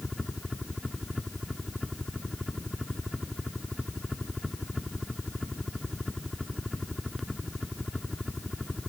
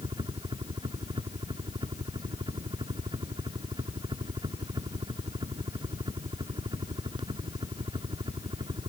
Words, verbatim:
(no speech)